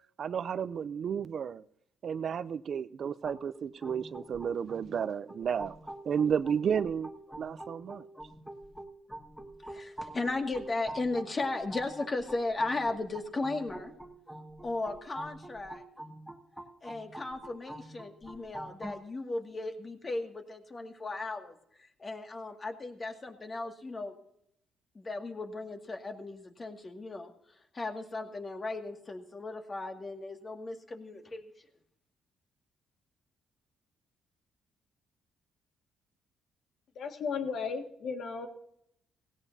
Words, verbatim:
I know how to maneuver and navigate those type of situations a little bit better now. In the beginning, not so much. And I get that in the chat. Jessica said, I have a disclaimer or contract and confirmation email that you will be be paid within twenty-four hours. And um, I think that's something else, you know, that we were bringing to Ebony's attention, you know, having something in writing to solidify, then there's no miscommunication. That's one way, you know.